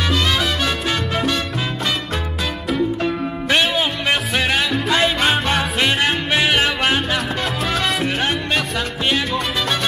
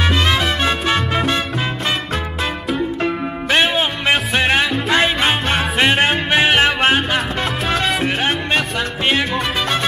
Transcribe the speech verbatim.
(no speech)